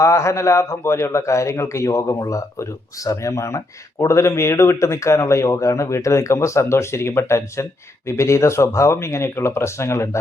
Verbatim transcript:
വാഹനലാഭം പോലെയുള്ള കാര്യങ്ങൾക്ക് യോഗമുള്ള ഒരു സമയമാണ്. കൂടുതലും വീട് വിട്ട് നിൽക്കാനുള്ള യോഗമാണ്. വീട്ടിൽ നിൽക്കുമ്പോൾ സന്തോഷിച്ചിരിക്കുമ്പോൾ ടെൻഷൻ, വിപരീത സ്വഭാവം, ഇങ്ങനെയൊക്കെയുള്ള പ്രശ്നങ്ങൾ ഉണ്ടാകും.